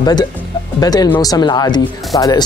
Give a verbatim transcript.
بدء بدء الموسم العادي بعد